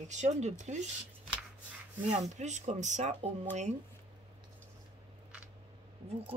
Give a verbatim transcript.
de plus, mais en plus comme ça au moins vous